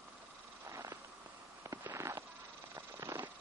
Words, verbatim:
(no speech)